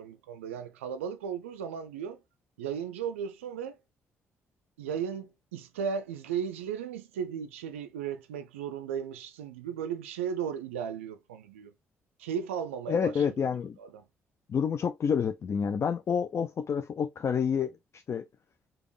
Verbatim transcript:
bu konuda. Yani kalabalık olduğu zaman diyor yayıncı oluyorsun ve yayın isteyen izleyicilerin istediği içeriği üretmek zorundaymışsın gibi böyle bir şeye doğru ilerliyor konu diyor. Keyif almamaya evet, başlıyor. Evet yani adam. Durumu çok güzel özetledin yani. Ben o o fotoğrafı, o kareyi işte